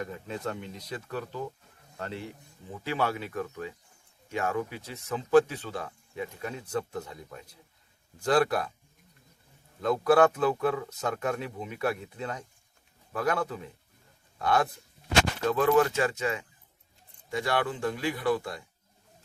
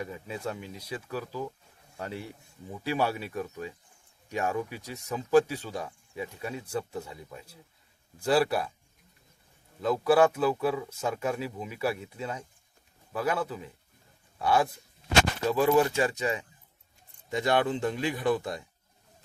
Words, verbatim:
घटनेचा मी निषेध करतो आणि मोठी मागणी करतोय की आरोपीची संपत्ती सुद्धा या ठिकाणी जप्त झाली पाहिजे. जर का लवकरात लवकर सरकारने भूमिका घेतली नाही, बघा ना तुम्ही आज कबरवर चर्चा आहे, त्याच्या आडून दंगली घडवत आहे.